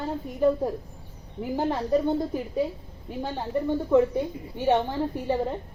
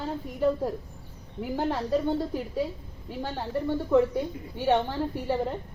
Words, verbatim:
అవమానం ఫీల్ అవుతారు. మిమ్మల్ని అందరి ముందు తిడితే, మిమ్మల్ని అందరి ముందు కొడితే మీరు అవమానం ఫీల్ అవ్వరా?